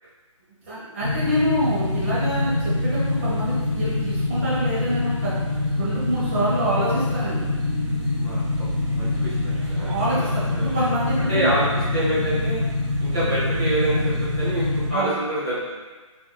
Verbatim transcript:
అ అంటే నేను ఇలాగా చెప్పేటప్పుడు కొంతమంది ఈళ్ళు తీసుకుంటారో లేదో నేను ఒక రెండు మూడు సార్లు ఆలోచిస్తానండి. ఆ! ఓహ్! మంచి విషయమే కదా! ఆలోచిస్తాను. కొంతమంది అంటే ఆలోచిస్తే ఏమైద్దంటే ఇంకా బెటర్‌గా ఏ విధంగా చెప్పొచ్చని ఇంకొక ఆలోచన కూడా కలుగుతది.